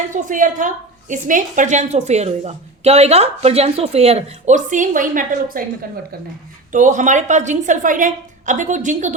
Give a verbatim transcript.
Presence of air था, इसमें presence of air होएगा, क्या होएगा, प्रेजेंस ऑफ एयर, और सेम वही मेटल ऑक्साइड में कन्वर्ट करना है। तो हमारे पास जिंक सल्फाइड है। अब देखो जिंक